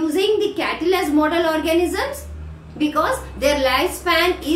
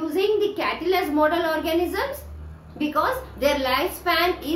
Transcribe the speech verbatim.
Using the cattle as model organisms because their lifespan is